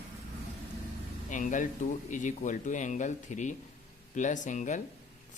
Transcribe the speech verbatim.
angle two is equal to angle three plus angle